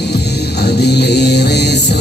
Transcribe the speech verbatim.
അതിലേറെ